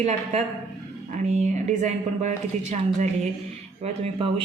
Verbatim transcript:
लागतात आणि डिझाईन पण बघा किती छान झाली आहे. किंवा तुम्ही पाहू